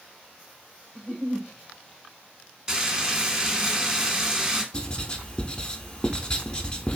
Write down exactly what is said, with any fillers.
(no speech)